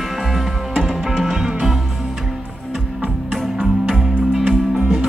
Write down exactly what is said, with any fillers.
(no speech)